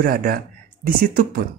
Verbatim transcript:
berada di situ pun